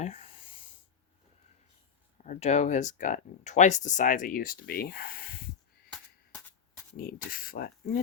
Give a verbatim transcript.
Our dough has gotten twice the size it used to be. Need to flatten it.